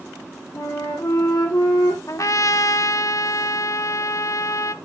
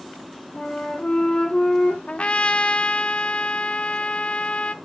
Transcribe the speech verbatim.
(no speech)